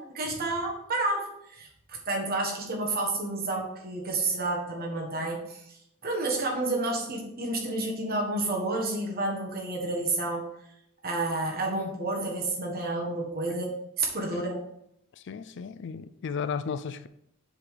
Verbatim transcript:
quem está parado. Portanto, acho que isto é uma falsa ilusão que, que a sociedade também mantém. Pronto, mas cabe-nos a nós ir, irmos transmitindo alguns valores e levando um bocadinho a tradição a, a bom porto, a ver se mantém alguma coisa, se perdura. Sim, sim, e, e dar às nossas